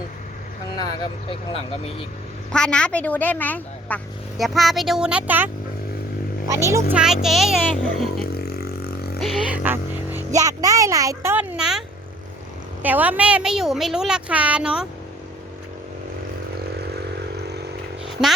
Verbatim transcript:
ข้างหน้าก็ไปข้างหลังก็มีอีกพาน้าไปดูได้ไหมป่ะเดี๋ยวพาไปดูนะจ๊ะวันนี้ลูกชายเจ๊เลย อยากได้หลายต้นนะแต่ว่าแม่ไม่อยู่ไม่รู้ราคาเนาะ